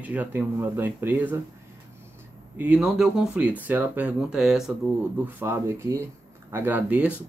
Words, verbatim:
já tem o número da empresa. E não deu conflito. Se a pergunta é essa do, do Fábio aqui, agradeço